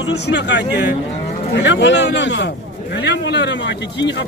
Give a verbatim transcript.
Hozir shunaqaki. Nega bo'laverama? Nega bo'laverama aka? Keyin